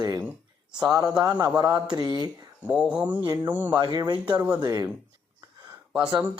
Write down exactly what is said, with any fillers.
சாரதா நவராத்திரி போகம் என்னும் மகிழ்வை தருவது. வசந்த